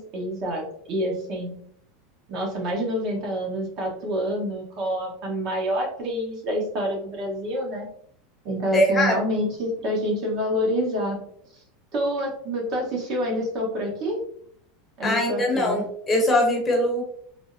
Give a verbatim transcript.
exato. E assim, nossa, mais de noventa anos, está atuando com a, a maior atriz da história do Brasil, né? Então, É assim, raro. realmente, pra gente valorizar. Tu, tu assistiu Ainda Estou Por Aqui? Ainda Estou Ainda Aqui, né? não. Eu só vi pelo